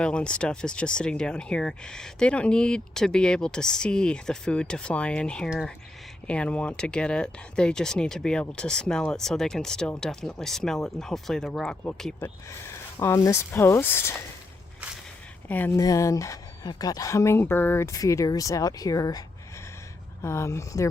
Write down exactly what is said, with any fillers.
oil and stuff is just sitting down here. They don't need to be able to see the food to fly in here and want to get it. They just need to be able to smell it, so they can still definitely smell it, and hopefully the rock will keep it on this post. And then I've got hummingbird feeders out here. Um, they're